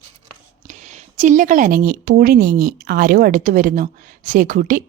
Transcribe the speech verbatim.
ചില്ലകൾ അനങ്ങി, പൂഴി നീങ്ങി. ആരോ അടുത്തു വരുന്നു. ശ്രീകുട്ടി